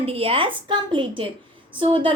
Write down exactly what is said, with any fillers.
he has completed. So the